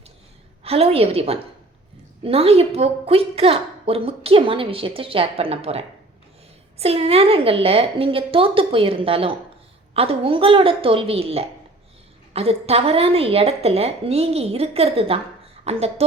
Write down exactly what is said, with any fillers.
Hello every one, நான் இப்போது குயிக்காக ஒரு முக்கியமான விஷயத்தை ஷேர் பண்ண போகிறேன். சில நேரங்களில் நீங்கள் தோற்று போயிருந்தாலும் அது உங்களோட தோல்வி இல்லை, அது தவறான இடத்துல நீங்கள் இருக்கிறது தான் அந்த